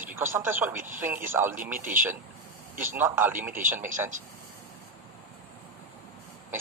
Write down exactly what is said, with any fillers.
Because sometimes what we think is our limitation is not our limitation. Make sense?